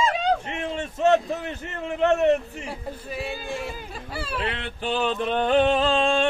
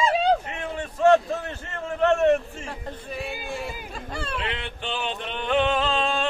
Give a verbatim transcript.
Živjeli svatovi, živjeli mladenci! Živjeli! Eto, drag!